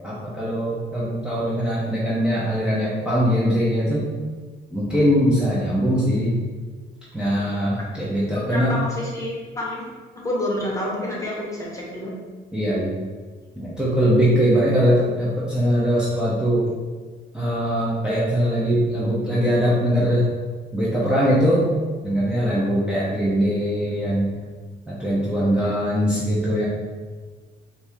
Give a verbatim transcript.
Apa kalau kamu tahu dengan dengannya alirannya punk genrenya tuh mungkin bisa nyambung sih. Nah, kayak gitu Keren karena banget sih si Pang ini. Aku baru pernah tahu, mungkin nanti aku bisa cek juga. iya, nah, itu ke lebih ke ibaratnya kalau dapat misalnya ada suatu eh, kayak misalnya lagi lagu lagi ada dengar berita perang itu dengarnya lagu kayak Green Day yang atau yang Tuan Guns gitu ya.